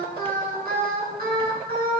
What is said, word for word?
(no speech)